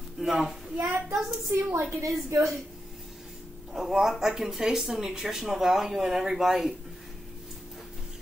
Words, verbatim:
No. Yeah, it doesn't seem like it is good. A lot. I can taste the nutritional value in every bite.